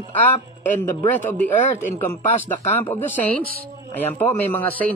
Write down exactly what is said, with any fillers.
up, and the breadth of the earth encompassed the camp of the saints. Ayan po, may mga saints